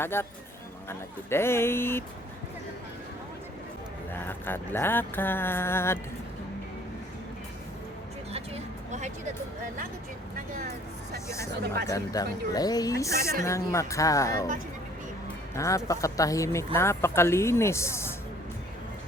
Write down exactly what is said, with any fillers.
Dagat, mga nagde-date. Lakad-lakad. 我还记得呃那个军那个三军还说 magandang place ng Macau. Napakatahimik, napakalinis.